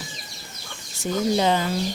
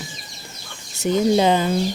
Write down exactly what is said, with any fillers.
So, yun lang.